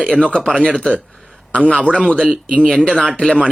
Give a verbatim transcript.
എന്നൊക്കെ പറഞ്ഞെടുത്ത് അങ്ങ് അവിടെ മുതൽ ഇങ്ങ് എൻ്റെ നാട്ടിലെ മണി